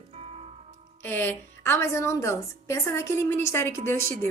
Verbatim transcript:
É, ah, mas eu não danço. Pensa naquele ministério que Deus te deu.